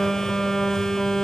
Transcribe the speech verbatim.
(no speech)